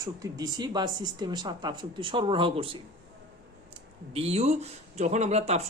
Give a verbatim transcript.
শক্তি দিছি বা সিস্টেমে তাপ শক্তি সরবরাহ করছি। ডিইউ যখন আমরা তাপ